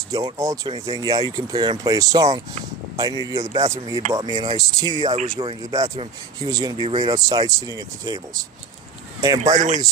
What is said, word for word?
don't alter anything. Yeah, you compare and play a song. I needed to go to the bathroom. He bought me an iced tea. I was going to the bathroom. He was going to be right outside sitting at the tables. And by the way, the